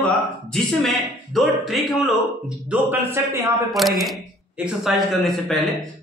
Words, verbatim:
जिसमें दो ट्रिक हम लोग दो कंसेप्ट यहाँ पे पढ़ेंगे एक्सरसाइज करने से पहले।